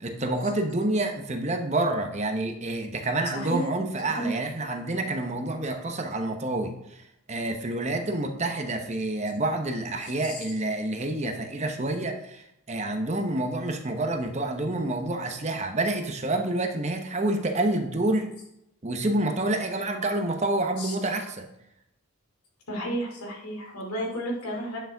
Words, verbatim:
الطبقات الدنيا في بلاد بره يعني آه، ده كمان عندهم عنف صحيح. اعلى. يعني احنا عندنا كان الموضوع بيقتصر على المطاوي. آه، في الولايات المتحدة في بعض الأحياء اللي اللي هي فقيرة شوية، آه، عندهم الموضوع مش مجرد مطاوي، عندهم الموضوع أسلحة. بدأت الشباب دلوقتي إن هي تحاول تقلد دول ويسيبوا المطاوي. لا يا جماعة، ارجعوا للمطاوي وعبدوا موتة أحسن. صحيح صحيح والله كل الكلام